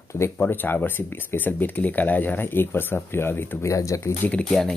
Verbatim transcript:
तो देख पा रहे हो चार वर्ष स्पेशल बेड के लिए कराया जा रहा है, एक वर्ष का जिक्र किया नहीं।